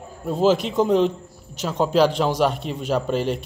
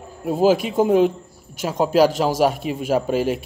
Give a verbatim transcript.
Eu vou aqui, como eu tinha copiado já uns arquivos já para ele aqui.